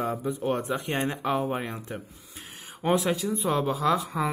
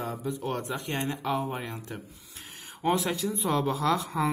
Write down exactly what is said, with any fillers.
biz olacaq, yəni A variantı. on səkkizinci suala baxaq.